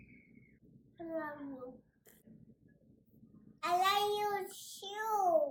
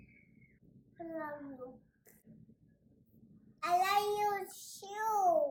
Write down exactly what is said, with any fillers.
I love you. I love you too.